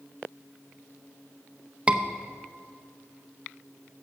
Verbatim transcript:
(no speech)